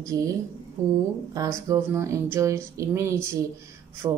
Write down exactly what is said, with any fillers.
who, as governor, enjoys immunity from